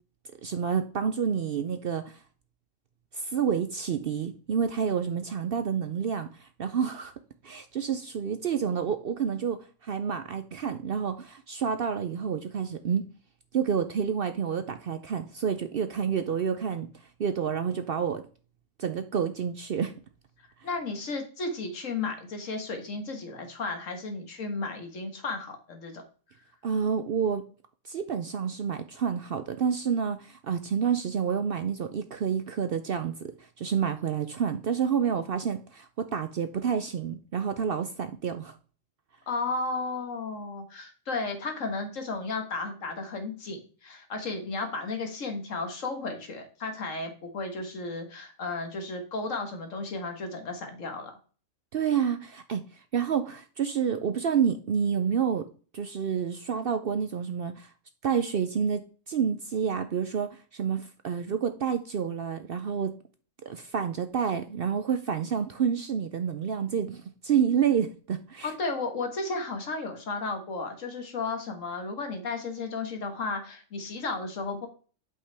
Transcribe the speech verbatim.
什么帮助你那个思维启迪，因为它有什么强大的能量，然后就是属于这种的，我我可能就还蛮爱看，然后刷到了以后，我就开始嗯，又给我推另外一篇，我又打开来看，所以就越看越多，越看越多，然后就把我整个勾进去。那你是自己去买这些水晶自己来串，还是你去买已经串好的这种？呃，我基本上是买串好的，但是呢，啊、前段时间我有买那种一颗一颗的这样子，就是买回来串，但是后面我发现我打结不太行，然后它老散掉。哦，对，它可能这种要打打得很紧，而且你要把那个线条收回去，它才不会就是呃就是勾到什么东西，然后就整个散掉了。对呀，哎，然后就是我不知道你你有没有就是刷到过那种什么戴水晶的禁忌呀、比如说什么呃，如果戴久了，然后呃反着戴，然后会反向吞噬你的能量这这一类的。哦，对，我我之前好像有刷到过，就是说什么，如果你带这些东西的话，你洗澡的时候不